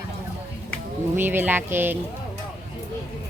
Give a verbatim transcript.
มีเวลาแกง